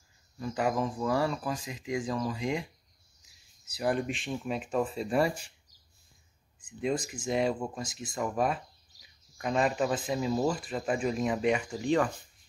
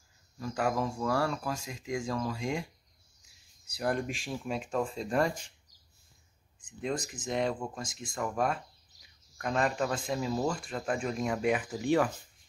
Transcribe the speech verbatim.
não estavam voando, com certeza iam morrer. Se olha o bichinho como é que tá ofegante. Se Deus quiser eu vou conseguir salvar. O canário estava semi-morto, já tá de olhinho aberto ali, ó.